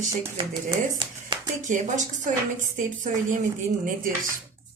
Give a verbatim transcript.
Teşekkür ederiz. Peki başka söylemek isteyip söyleyemediğin nedir?